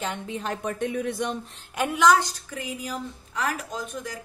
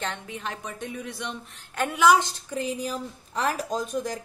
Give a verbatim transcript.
can be hypertellurism, enlarged cranium, and also there